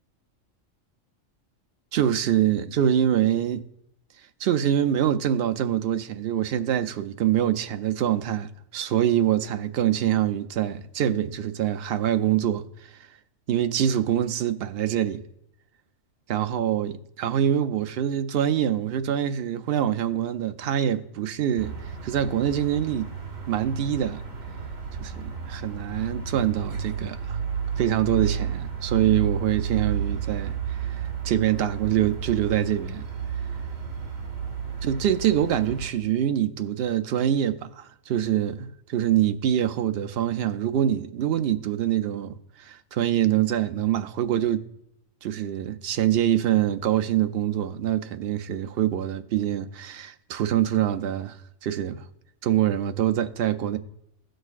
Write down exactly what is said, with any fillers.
就是就是因为就是因为没有挣到这么多钱，就是我现在处于一个没有钱的状态，所以我才更倾向于在这边，就是在海外工作，因为基础工资摆在这里，然后然后因为我学的这专业嘛，我学专业是互联网相关的，它也不是就在国内竞争力蛮低的，就是很难赚到这个非常多的钱，所以我会倾向于在这边打工，留就留在这边。就这这个我感觉取决于你读的专业吧，就是就是你毕业后的方向。如果你如果你读的那种专业能在能马回国就就是衔接一份高薪的工作，那肯定是回国的。毕竟土生土长的，就是中国人嘛，都在在国内